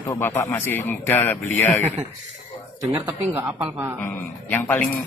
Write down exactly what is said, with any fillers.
Oh, Bapak masih muda belia gitu. Dengar tapi nggak hafal, Pak. Hmm. Yang paling